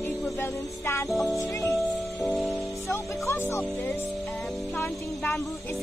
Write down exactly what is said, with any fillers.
equivalent stand of trees. So because of this, uh, planting bamboo is